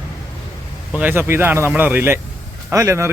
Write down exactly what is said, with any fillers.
അപ്പം ഗൈസ്, അപ്പോൾ ഇതാണ് നമ്മുടെ റിലേ. അതല്ലേ